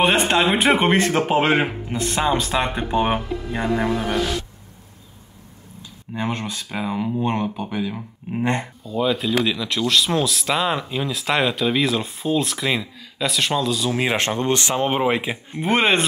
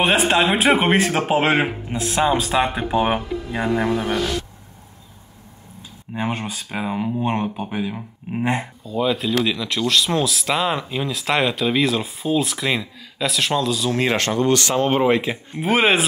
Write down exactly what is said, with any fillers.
Мога стагме, че ако мисли да победим на сам старт е побел. Я няма да веря. Ne možemo se predamo, moramo da pobedimo. Ne. Pogledajte ljudi, znači ušli smo u stan i on je stavio na televizor full screen. Da se još malo da zoomiraš, da budu samo brojke. Bude